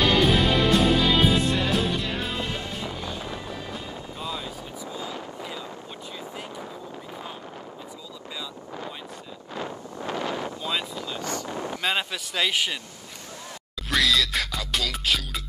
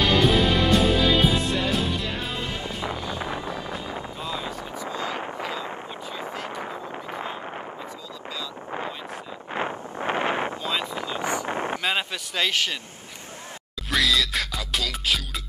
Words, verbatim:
Manifestation. Red, I want you to